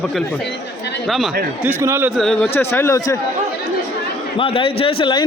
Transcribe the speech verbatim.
పక్కన రామా తీసుకున్న వాళ్ళు వచ్చే సైడ్లో వచ్చే మా దయచేసి లైన్